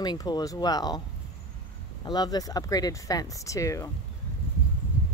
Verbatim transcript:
swimming pool as well. I love this upgraded fence too.